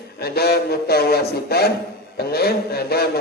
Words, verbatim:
ada mutawasitah tengah, ada